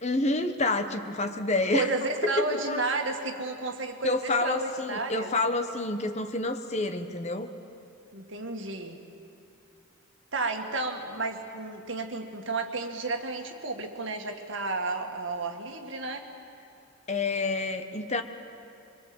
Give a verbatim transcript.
Uhum, tá, tipo, faço ideia. Coisas extraordinárias que con- conseguem Que eu coisas falo assim, eu extraordinárias. falo assim, questão financeira, entendeu? Entendi. Tá, então, mas hum, tem, aten- então atende diretamente o público, né? Já que tá ao, ao ar livre, né? É, então.